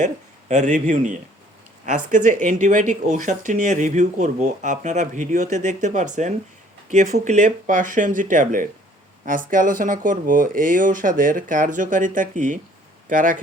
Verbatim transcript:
Review নিয়ে। আজকে যে অ্যান্টিবায়োটিক ঔষধটি নিয়ে রিভিউ করব, আপনারা ভিডিওতে দেখতে পাচ্ছেন কেফুক্লেপ পাঁচশো এমজি ট্যাবলেট। আজকে আলোচনা করব এই ঔষধের কার্যকারিতা কি, কারা